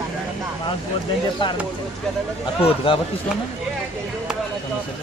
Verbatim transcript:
Aku, di kapan sih